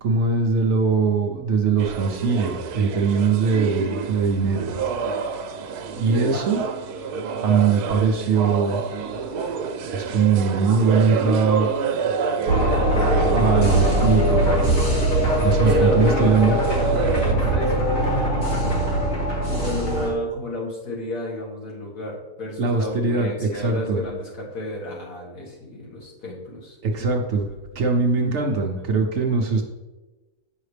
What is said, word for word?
como desde lo, desde lo sencillo, en términos de, de dinero. Y eso a mí me pareció, es como una muy buena entrada al público. No sé cuánto me estoy dando. Como la austeridad, digamos, del lugar versus La la austeridad, opulencia de las exacto. grandes catedrales y los templos. Exacto, que a mí me encantan. Creo que no sé